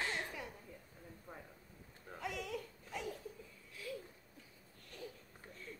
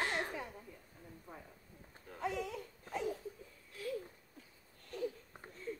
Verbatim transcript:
Sekarang. Yeah, and then brighter. Yeah. Oh yeah.